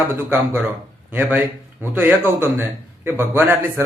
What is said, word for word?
બધું કામ કરો? હે ભાઈ, હું તો એ કહું તમને કે ભગવાને આટલી